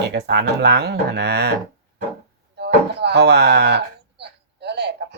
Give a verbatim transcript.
เอกสารน้ำหลังนะเพราะว่า